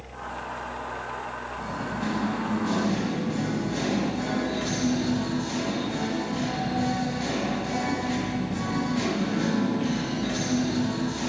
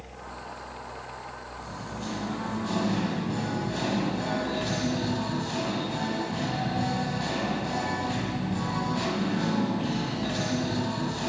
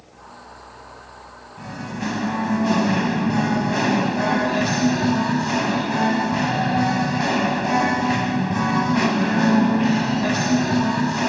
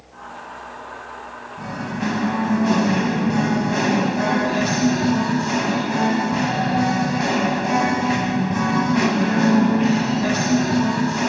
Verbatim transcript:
(no speech)